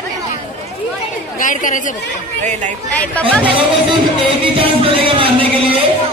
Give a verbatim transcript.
Guide करायचं बघ.